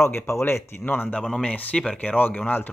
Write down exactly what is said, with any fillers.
Rogue e Pavoletti non andavano messi perché Rogue è un altro